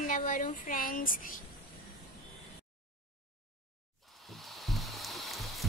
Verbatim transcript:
வரும் ஃப்ரெண்ட்ஸ்.